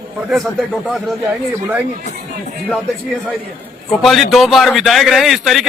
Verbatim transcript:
प्रदेश अध्यक्ष डॉक्टर आएंगे, ये बुलाएंगे, जिला अध्यक्ष भी है शायद। गोपाल जी दो बार विधायक रहे, इस तरीके